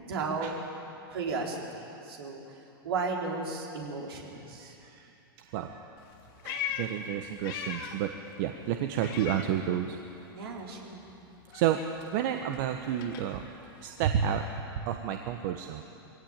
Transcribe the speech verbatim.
doubt, curiosity. So, why those emotions? Wow, very interesting questions. But yeah, let me try to answer those. Yeah, sure. So, when I'm about to uh, step out of my comfort zone,